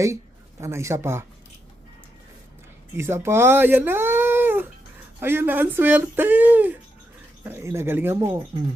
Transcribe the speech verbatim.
Okay? Tana, isa pa. Isa pa. Ayan na. Ayan na, ang swerte. Ay, nagalingan mo. Mm.